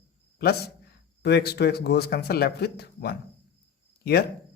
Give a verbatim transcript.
plus two x two x goes cancel, left with one. Here